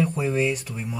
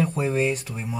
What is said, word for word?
El jueves tuvimos